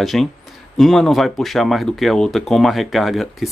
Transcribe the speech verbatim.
Uma não vai puxar mais do que a outra com uma recarga que